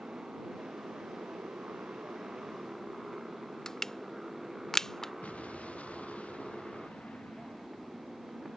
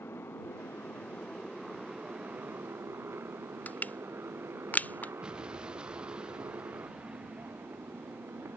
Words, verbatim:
(no speech)